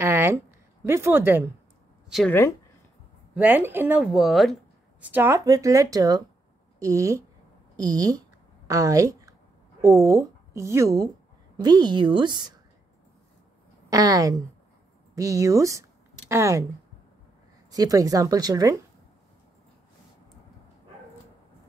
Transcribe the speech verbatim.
and before them. Children, when in a word start with letter A, E, I, O, U, we use an. We use an. See, for example, children.